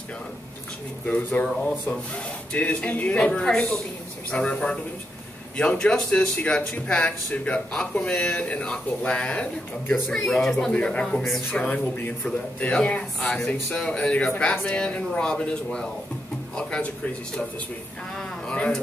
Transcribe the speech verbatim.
Scott, those are awesome. Disney and Universe. Red particle beams or something. Uh, red particle beams. Young Justice, you got two packs. So you've got Aquaman and Aqualad. I'm guessing Free, Rob of the Aquaman Shrine will be in for that. Yep. Yes. I yeah. think so. And then you got Batman and Robin as well. All kinds of crazy stuff this week. Ah, all right.